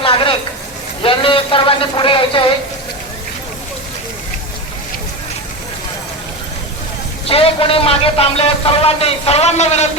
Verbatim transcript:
नागरिक यांनी सर्वांनी पुढे यायचे आहे. जे कोणी मागे थांबले सर्वांनी सर्वांना विनंती